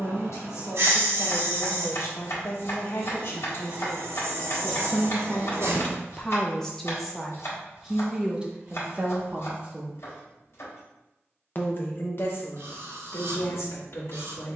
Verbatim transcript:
Sohbet dergileri başlamakta üzere herkes enthusiastic. The sun called them powers to excite. He reeled and fell upon the floor. Lonely and desolate is the aspect of this place.